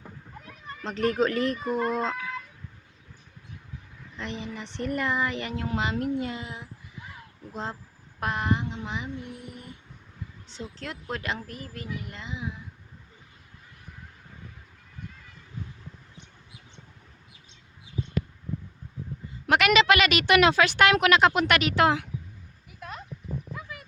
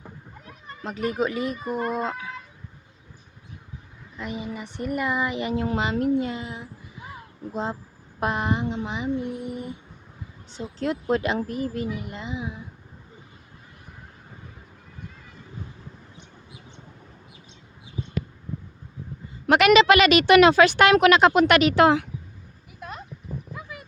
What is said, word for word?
magligo-ligo. Ayan na sila. Ayan yung mami niya. Guwapa nga mami. So cute po ang baby nila. Maganda pala dito na. First time ko nakapunta dito. Dito? Bakit?